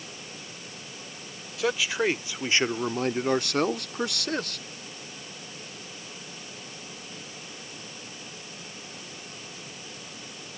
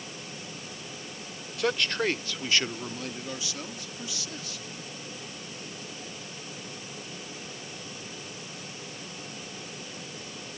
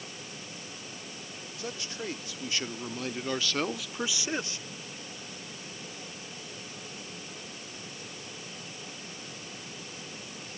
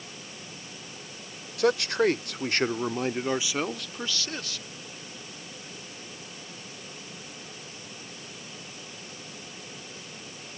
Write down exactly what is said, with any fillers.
Such traits, we should have reminded ourselves, persist.